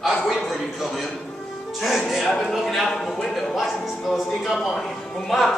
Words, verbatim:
I was waiting for you to come in. Hey, I've been looking out from the window watching this fellow sneak up on you. Well, my